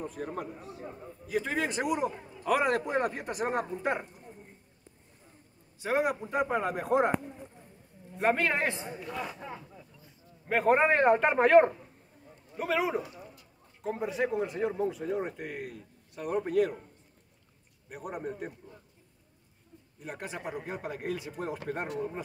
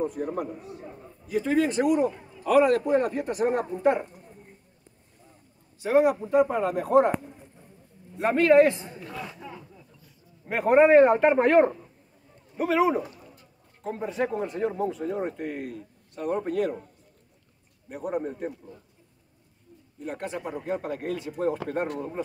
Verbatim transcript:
y hermanos. Y estoy bien seguro, ahora después de la fiesta se van a apuntar. Se van a apuntar para la mejora. La mira es mejorar el altar mayor. Número uno. Conversé con el señor Monseñor este, Salvador Peñero. Mejórame el templo y la casa parroquial para que él se pueda hospedar.